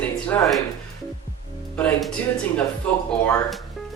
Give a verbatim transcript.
eighty-nine, but I do think that folklore